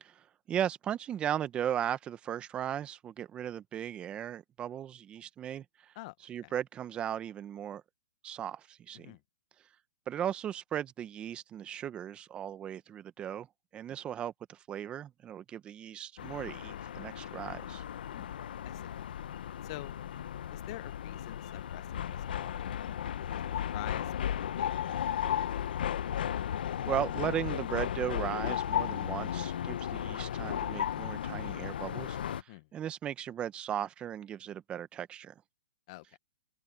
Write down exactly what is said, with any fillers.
Yes, punching down the dough after the first rise will get rid of the big air bubbles yeast made, Oh, so your okay. bread comes out even more soft, you see. Hmm. But it also spreads the yeast and the sugars all the way through the dough, and this will help with the flavor, and it will give the yeast more to eat for the next rise. Hmm. I see. So, is there a reason some recipes call for a more consistent rise before baking? Well, letting the bread dough rise more than once gives the yeast time to make more tiny air bubbles, Hmm. and this makes your bread softer and gives it a better texture. Okay.